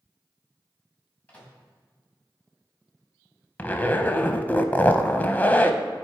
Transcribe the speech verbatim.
(no speech)